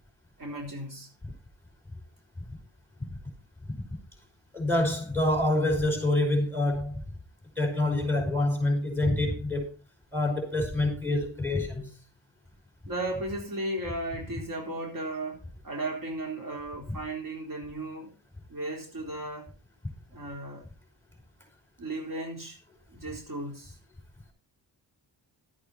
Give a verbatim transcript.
emergence. That's the always the story with uh, technological advancement, isn't it? De- uh, displacement is creations. The precisely uh, it is about uh, adapting and uh, finding the new ways to the uh, leverage these tools.